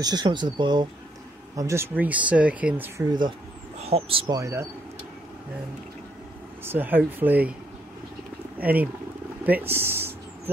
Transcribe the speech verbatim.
It's just come to the boil. I'm just recircling through the hop spider, um, so hopefully any bits